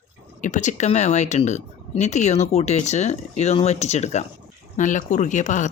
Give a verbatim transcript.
ഇപ്പോൾ ചിക്കൻ വേവായിട്ടുണ്ട്. ഇനി തീയൊന്ന് കൂട്ടി വെച്ച് ഇതൊന്ന് വറ്റിച്ചെടുക്കാം. നല്ല കുറുകിയ പാകത്തിൽ